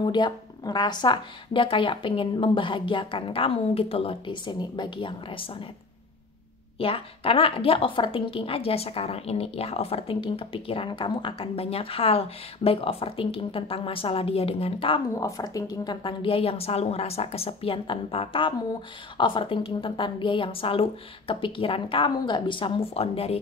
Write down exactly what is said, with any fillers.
dia ngerasa dia kayak pengen membahagiakan kamu gitu loh di sini bagi yang resonate. Ya, karena dia overthinking aja sekarang ini ya, overthinking kepikiran kamu akan banyak hal, baik overthinking tentang masalah dia dengan kamu, overthinking tentang dia yang selalu ngerasa kesepian tanpa kamu, overthinking tentang dia yang selalu kepikiran kamu, gak bisa move on dari